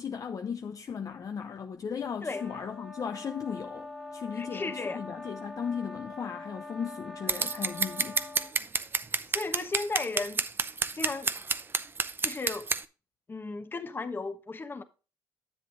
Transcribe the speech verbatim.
记得啊，我那时候去了哪儿了哪儿了。我觉得要去玩的话，就要深度游，去理解、去了解一下当地的文化，还有风俗之类的，才有意义。所以说，现在人经常就是，嗯，跟团游不是那么